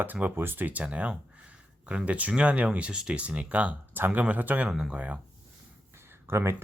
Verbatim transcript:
같은 걸 볼 수도 있잖아요. 그런데 중요한 내용이 있을 수도 있으니까 잠금을 설정해 놓는 거예요. 그러면